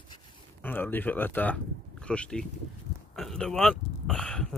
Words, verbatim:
I'll leave it like that, crusty. Another one.